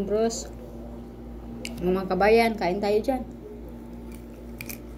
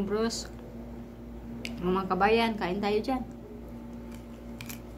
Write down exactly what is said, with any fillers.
Bros, mga kabayan, kain tayo dyan.